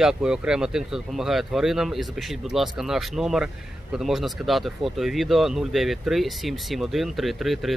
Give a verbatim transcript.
Дякую окремо тим, хто допомагає тваринам. І запишіть, будь ласка, наш номер, куди можна скидати фото і відео нуль дев'ять три сім сім один три три три.